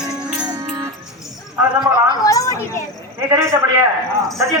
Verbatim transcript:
நீ தெரிவித்தபடியே சத்திய